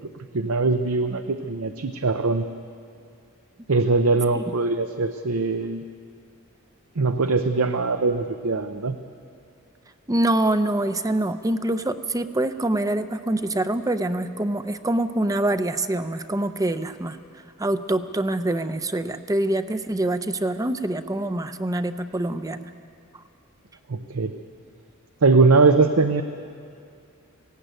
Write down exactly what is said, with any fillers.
porque una vez vi una que tenía chicharrón. Esa ya no podría hacerse, no podría ser llamada reina pepiada, ¿verdad? No, no, esa no. Incluso sí puedes comer arepas con chicharrón, pero ya no es como, es como que una variación, no es como que las más autóctonas de Venezuela. Te diría que si lleva chicharrón sería como más una arepa colombiana. Ok. ¿Alguna vez has tenido